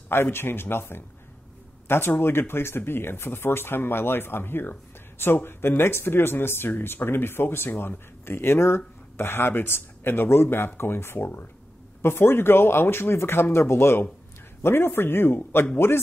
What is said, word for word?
I would change nothing. That's a really good place to be, and for the first time in my life, I'm here. So the next videos in this series are going to be focusing on the inner, the habits, and the roadmap going forward. Before you go, I want you to leave a comment there below. Let me know for you, like, what is